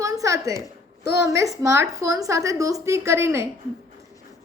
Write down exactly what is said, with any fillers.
phone સાથે, તો અમે સ્માર્ટફોન સાથે દોસ્તી કરીને